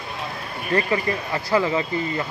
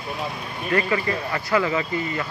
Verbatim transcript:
देख करके अच्छा लगा कि यहाँ